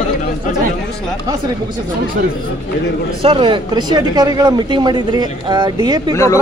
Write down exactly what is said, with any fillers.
sir, ಕೃಷಿ ಅಧಿಕಾರಿಗಳ meeting ಮಾಡಿದ್ರಿ, ಡಿ ಎ ಪಿ